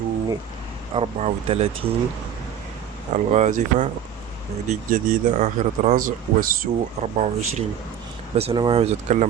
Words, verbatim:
أربعة وثلاثين الغازفة ودي جديدة آخر طراز، والسو أربعة وعشرين. بس أنا ما عاوز أتكلم